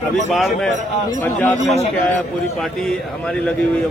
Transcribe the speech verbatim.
अभी बाढ़ में पंजाब में होके आया, पूरी पार्टी हमारी लगी हुई है।